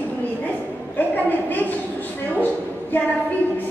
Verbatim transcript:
Έκανε δέσεις στους θεούς για να φύγει.